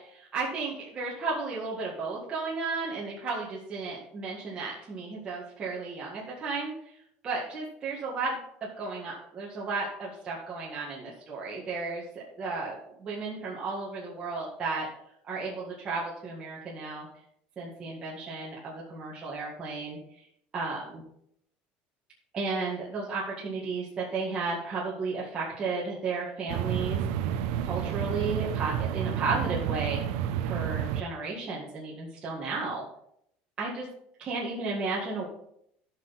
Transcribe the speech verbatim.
I think there's probably a little bit of both going on, and they probably just didn't mention that to me 'cause I was fairly young at the time. But just there's a lot of going on there's a lot of stuff going on in this story. There's the women from all over the world that are able to travel to America now since the invention of the commercial airplane, um and those opportunities that they had probably affected their families culturally, po in a positive way for generations and even still now. I just can't even imagine a